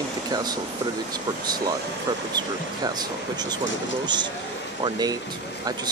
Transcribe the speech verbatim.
The Castle Frederiksborg Slot in Frederiksborg Castle, which is one of the most ornate, I just